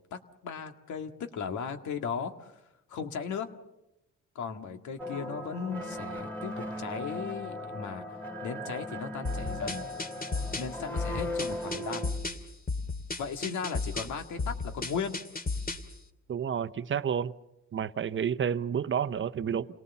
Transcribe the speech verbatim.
Tắc ba cây tức là ba cây đó không cháy nữa, còn bảy cây kia nó vẫn sẽ tiếp tục cháy, mà đến cháy thì nó tan chảy dần nên sẽ sẽ hết trong một khoảng thời gian. Vậy suy ra là chỉ còn ba cây tắc là còn nguyên. Đúng rồi, chính xác luôn. Mày phải nghĩ thêm bước đó nữa thì mới đúng.